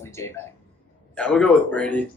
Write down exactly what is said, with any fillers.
J-Mac. Yeah, we'll go with Brady.